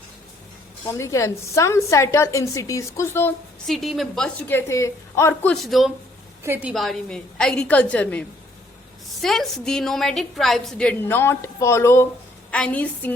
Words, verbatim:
Formally क्या है, सम settle in cities, कुछ तो सिटी में बस चुके थे और कुछ तो खेती बाड़ी में, एग्रीकल्चर में. Since the nomadic tribes did not follow any single